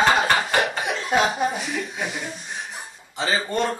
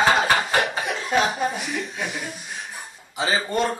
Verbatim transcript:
अरे और